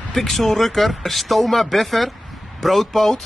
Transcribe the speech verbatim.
Pixelrukker, Stoma Beffer, Broodpoot.